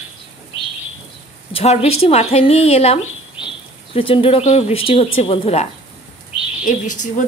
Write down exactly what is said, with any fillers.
ঝড় বৃষ্টি মাথায় নিয়েই এলাম। প্রচণ্ড রকমের বৃষ্টি হচ্ছে বন্ধুরা। এই বৃষ্টির মধ্যে